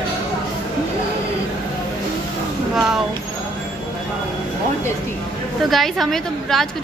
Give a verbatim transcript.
Wow बहुत tasty. तो guys हमें तो राज कुछ